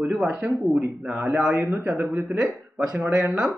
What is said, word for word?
ഒരു വശം കൂടി നാലായിരുന്നു ചതുർഭുജത്തിലെ വശങ്ങളുടെ എണ്ണം.